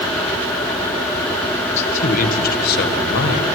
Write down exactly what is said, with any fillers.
Seems you were interested yourself in mine.